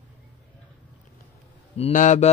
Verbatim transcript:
Naba